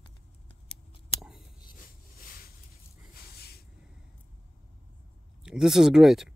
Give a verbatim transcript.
This is great.